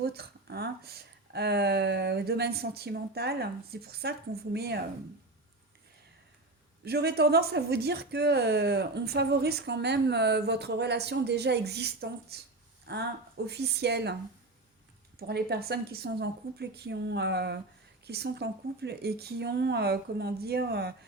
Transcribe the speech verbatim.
autres, hein, euh, domaine sentimental. C'est pour ça qu'on vous met... Euh, J'aurais tendance à vous dire que euh, on favorise quand même euh, votre relation déjà existante, hein, officielle, pour les personnes qui sont en couple et qui ont, euh, qui sont en couple et qui ont, euh, comment dire, euh,